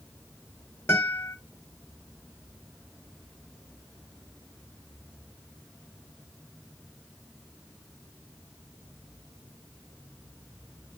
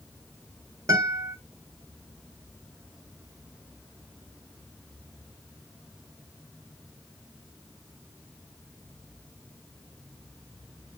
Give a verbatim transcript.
(no speech)